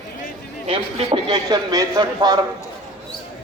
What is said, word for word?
amplification method for